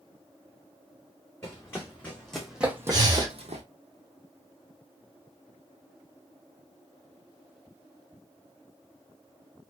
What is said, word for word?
(no speech)